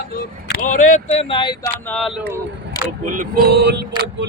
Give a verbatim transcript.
ঘরেতে নাই দানালো বকুল ফুল বকুল